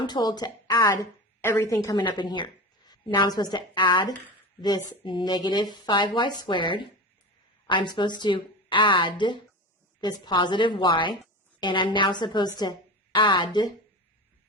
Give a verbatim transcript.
I'm told to add everything coming up in here. Now I'm supposed to add this negative five y squared. I'm supposed to add this positive y, and I'm now supposed to add